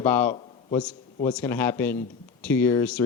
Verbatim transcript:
about what's what's going to happen two years, three